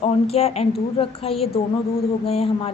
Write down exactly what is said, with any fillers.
On किया and दूध रखा। ये दोनों दूध हो गए हैं हमारे